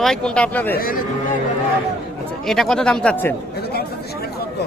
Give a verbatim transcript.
ভাই কোনটা আপনাদের? এটা কত দাম চাচ্ছেন?